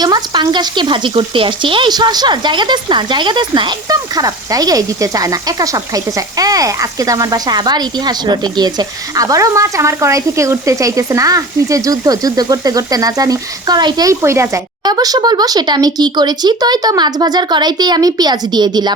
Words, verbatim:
মাছ পাঙ্গাসকে ভাজি করতে আসছি। এই সর সর, জায়গা দেস না, জায়গা দেস না, একদম খারাপ, জায়গায় দিতে চায় না, একা সব খাইতে চায়। এ আজকে তো আমার বাসায় আবার ইতিহাস রটে গিয়েছে, আবারও মাছ আমার কড়াই থেকে উঠতে চাইতেছে না। কি যে যুদ্ধ, যুদ্ধ করতে করতে না জানি কড়াইটাই পইরা যায়। অবশ্য বলবো সেটা আমি কি করেছি। তো এই তো মাছ ভাজার কড়াইতেই আমি পেঁয়াজ দিয়ে দিলাম।